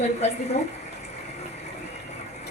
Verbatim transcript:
उपस्थित हूँ।